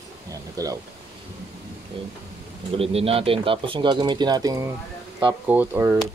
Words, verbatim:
Yan, nagalaw. Okay. Tanggalin din natin. Tapos yung gagamitin nating top coat or